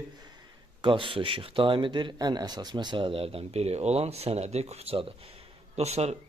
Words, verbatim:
qaz su işıq daimidir. Ən əsas məsələlərdən biri olan sənədi kupçadır. Dostlar,